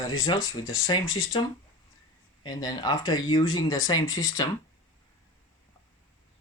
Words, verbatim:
results with the same system, and then after using the same system